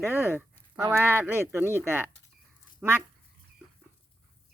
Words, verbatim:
เด้อเพราะว่าเลขตัวนี้ก็มัก